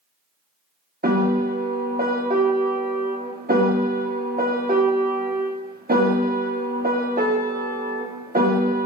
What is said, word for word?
(no speech)